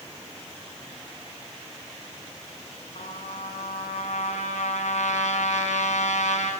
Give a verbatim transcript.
(no speech)